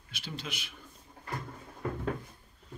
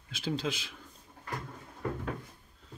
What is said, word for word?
Naszym też